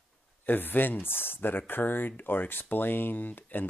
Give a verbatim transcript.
events that occurred or explained in